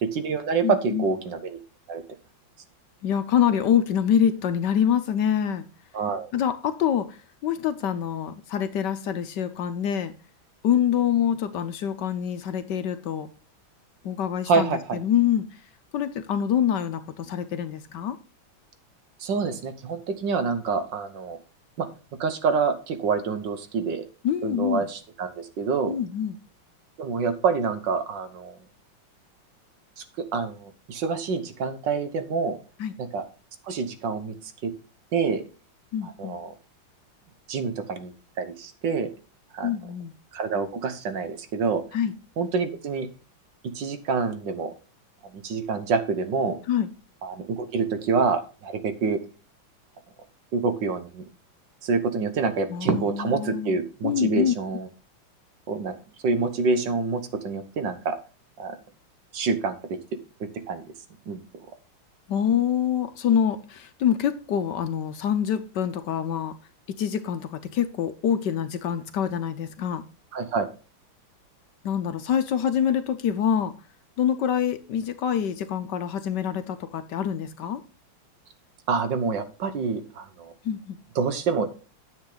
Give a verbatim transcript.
できるようになれば、結構大きなメリットになると思います。いや、かなり大きなメリットになりますね。はい。じゃあ、あと、もう一つあの、されてらっしゃる習慣で、運動もちょっとあの、習慣にされているとお伺いしはいはいはい。たんですけど、うん、それってあの、どんなようなことされてるんですか？そうですね、基本的にはなんか、あの、ま、昔から結構割と運動好きで、うん運動はうん。してたんですけうんうど、ん。でもやっぱりなんか、あの、つくあの、忙しい時間帯でも、はい。なんか少し時間を見つけて、うんうん。あの、ジムとかに行ったりして、あうんうの、ん。体を動かすじゃないですけど、はい。ほんとに別にいちじかんでも、あの、いちじかん弱でも、はい。あの、動ける時はなるべく、あの、動くようにすることによって、なんかやっあぱ健康を保つってあ。いうモチベーうんうん。ションをなそういうモチベーションを持つことによって、なんか、あの、習慣化できてるって感じですね、運動は。ああ、その、でも結構あの、さんじゅっぷんとか、まあ、いちじかんとかって結構大きな時間使うじゃないですか。はいはい。なんだろう、最初始める時は、どのくらい短い時間から始められたとかってあるんですか？ああ、でもやっぱり、あの、うんうん。どうしても